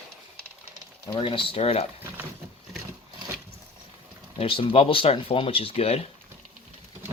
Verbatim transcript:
And we're going to stir it up. There's some bubbles starting to form, which is good.